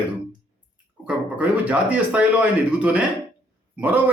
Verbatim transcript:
ఒక ఒకవైపు జాతీయ స్థాయిలో ఆయన ఎదుగుతూనే మరోవైపు